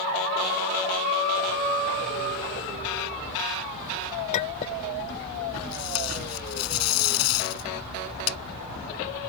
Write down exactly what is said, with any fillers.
(no speech)